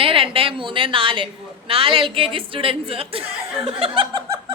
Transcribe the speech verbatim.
രണ്ട് മൂന്ന് നാല് നാല് എൽ കെ ജി സ്റ്റുഡൻസ്